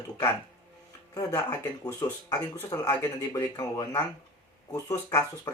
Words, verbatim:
kedudukan. Terus ada agen khusus. Agen khusus adalah agen yang diberikan wewenang khusus kasus